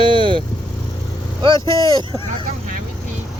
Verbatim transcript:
เออเออเท่เราต้องหาวิธี